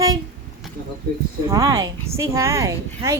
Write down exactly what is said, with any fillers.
Hi. Hi. Say hi. Hi.